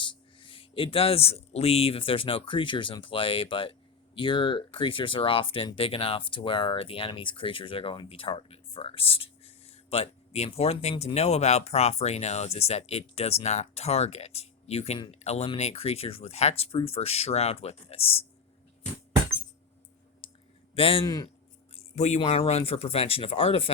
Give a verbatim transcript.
It does leave if there's no creatures in play, but your creatures are often big enough to where the enemy's creatures are going to be targeted first. But the important thing to know about Profray Nodes is that it does not target. You can eliminate creatures with Hexproof or Shroud with this. Then, what you want to run for prevention of artifacts